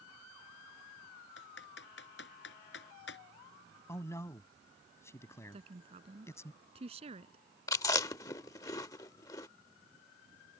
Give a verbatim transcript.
Oh no, she declared. Second problem. It's to share it.